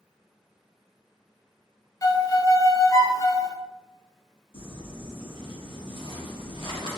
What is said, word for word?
(no speech)